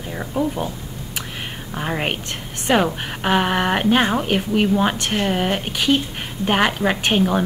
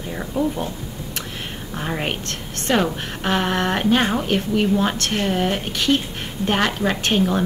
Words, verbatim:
They're oval. All right, so uh, now if we want to keep that rectangle in